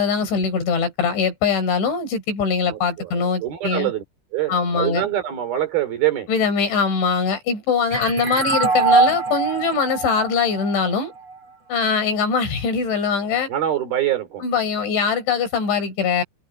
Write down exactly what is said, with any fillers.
அததாங்க சொல்லிக் குடுத்து வளர்க்குறா. எப்பயா இருந்தாலும் சித்தி புள்ளைங்கள ஓகே. பார்த்துக்கணும். ரொம்ப சித்தி நல்லதுங்க அது. ஆமாங்க. அதுதாங்க நம்ம வளர்க்கிற விதமே. விதமே ஆமாங்க. இப்போ அந்த அந்த மாரி இருக்கிறனால கொஞ்சம் மனசு ஆறுதலா இருந்தாலும், அ எங்க அம்மா அடிக்கடி சொல்லுவாங்க. ஆனா ஒரு பயம் இருக்கும். பயம். யாருக்காக சம்பாரிக்கிற?